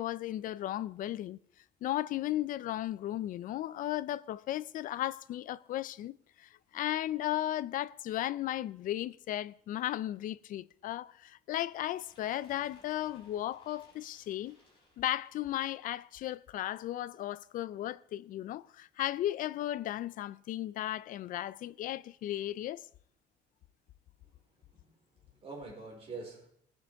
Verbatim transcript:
was in the wrong building, not even the wrong room, you know. Uh, the professor asked me a question, and uh, that's when my brain said, Ma'am, retreat. Uh, like, I swear that the walk of the shame back to my actual class was Oscar worthy, you know. Have you ever done something that embarrassing yet hilarious? Oh my god, yes.